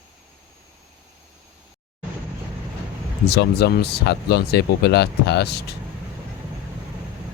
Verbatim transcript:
জমজম সাত লঞ্চে popular thirst